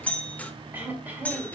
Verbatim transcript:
(no speech)